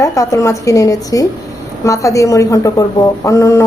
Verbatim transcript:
কাতল মাছ কিনে এনেছি, মাথা দিয়ে মুড়ি ঘন্ট করব, অন্য অন্য